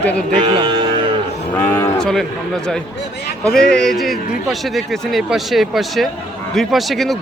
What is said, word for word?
এটা তো দেখলাম, চলেন আমরা যাই। তবে এই যে দুই পাশে দেখতেছেন, এই পাশে এই পাশে দুই পাশে কিন্তু